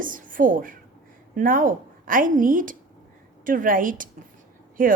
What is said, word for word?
is four. Now I need to write here